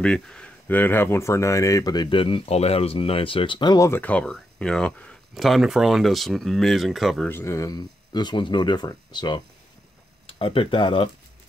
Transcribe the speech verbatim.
Be they would have one for a nine eight, but they didn't. All they had was a nine six. I love the cover. You know, Todd McFarlane does some amazing covers, and this one's no different. So I picked that up.